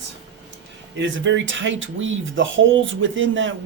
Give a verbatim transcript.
It is a very tight weave. The holes within that